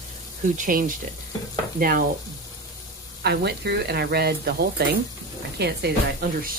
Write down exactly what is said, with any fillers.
who changed it. Now, I went through and I read the whole thing. I can't say that I understood